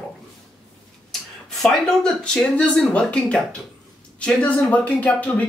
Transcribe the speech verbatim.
problem. Find out the changes in working capital. Changes in working capital we